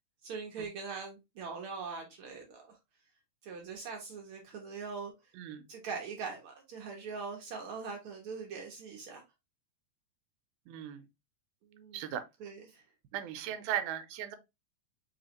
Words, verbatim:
就你可以跟他聊聊啊之类的。对，我觉得下次就可能要嗯就改一改嘛，就还是要想到他，可能就是联系一下。嗯，是嗯，的。对。那你现在呢？现在